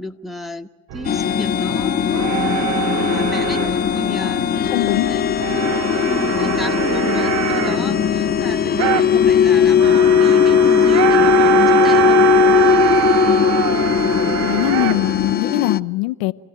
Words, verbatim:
Được, ờ, cái sự việc nó thỏa mãn ấy, thì, ờ, Không đúng. đấy, thành ra không đúng nữa. Từ đó là tự nhiên mình có phải là làm hỏng đi cái tư duy để mà mình trí tuệ không? Ừm, thế nhá, mình nghĩ là những cái